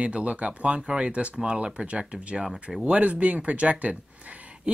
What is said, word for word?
need to look up Poincare disk model of projective geometry. What is being projected?